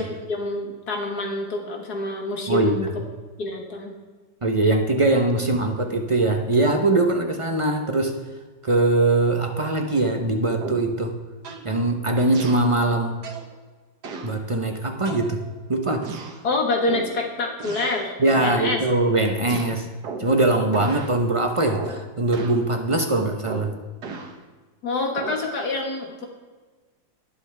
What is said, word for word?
Yang tanaman untuk sama Oh museum iya. untuk binatang. Oh iya, yang tiga yang musim angkut itu ya. Iya, aku udah pernah ke sana. Terus ke apa lagi ya di Batu itu, yang adanya cuma malam. Batu naik apa gitu? Lupa. Oh, Batu Night Spektakuler, Ya itu B N S. B N S. Cuma udah lama banget, tahun berapa ya? Tahun dua ribu empat belas kalau nggak salah. Oh, kakak suka yang